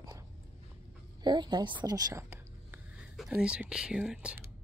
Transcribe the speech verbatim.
Very nice little shop. Oh, these are cute.